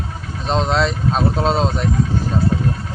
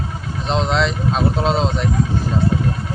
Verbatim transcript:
যাওয়া যায়, আগরতলা যাওয়া যায় রাস্তা দিয়ে।